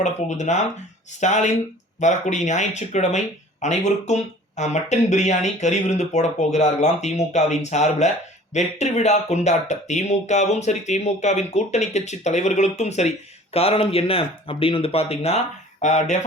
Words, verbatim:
போகுதுன்னா ஸ்டாலின் வரக்கூடிய ஞாயிற்றுக்கிழமை அனைவருக்கும் மட்டன் பிரியாணி கறி விருந்து போட போகிறார்களாம். திமுகவின் சார்பில் வெற்றி விழா கொண்டாட்டம். திமுகவும் சரி, திமுகவின் கூட்டணி கட்சி தலைவர்களுக்கும் சரி. காரணம் என்ன அப்படின்னு வந்து பாத்தீங்கன்னா